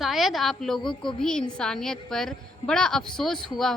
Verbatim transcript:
शायद आप लोगों को भी इंसानियत पर बड़ा अफ़सोस हुआ